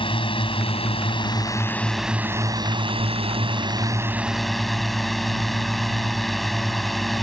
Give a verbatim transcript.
(no speech)